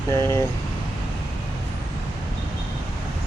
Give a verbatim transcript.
ใน